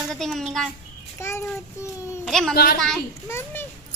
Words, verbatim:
बताती मम्मी कहाँ? अरे मम्मी कहाँ है? मम्मी